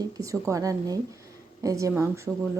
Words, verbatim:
কিছু করার নেই। এই যে মাংসগুলো